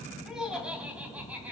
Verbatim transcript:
(no speech)